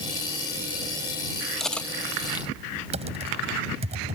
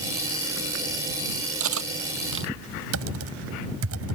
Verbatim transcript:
(no speech)